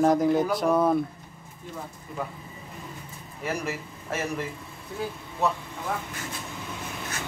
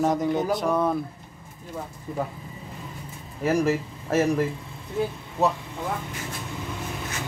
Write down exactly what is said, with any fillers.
nating lechon. Diba? Diba? Ayan, Loy. Ayan, Loy. Sige. Wah. Wah.